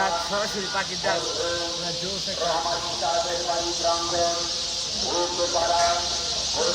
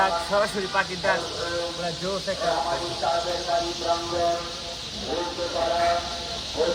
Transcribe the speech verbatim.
সরাসরি পাখির ডাক জোশ একটা